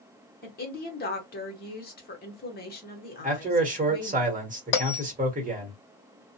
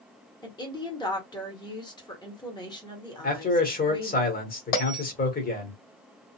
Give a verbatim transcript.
An Indian doctor used for inflammation of the eyes. After a short silence, the Countess spoke again.